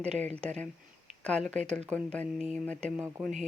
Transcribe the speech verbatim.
ಹೇಳ್ತಾರೆ ಕಾಲು ಕೈ ತೊಳ್ಕೊಂಡು ಬನ್ನಿ ಮತ್ತು ಮಗುನ